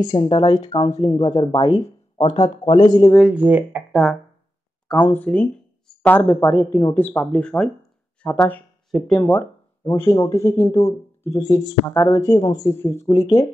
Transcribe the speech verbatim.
centralised counselling দু হাজার বাইশ অর্থাৎ কলেজ লেভেল যে একটা কাউন্সিলিং তার ব্যাপারে একটি নোটিশ পাবলিশ হয় সাতাশ সেপ্টেম্বর এবং সেই নোটিশে কিন্তু কিছু সিটস ফাঁকা রয়েছে এবং সেই সিটসগুলিকে